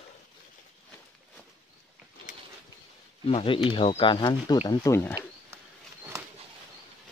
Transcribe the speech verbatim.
mà cái y hầu can hắn tụt hắn tụi nhỉ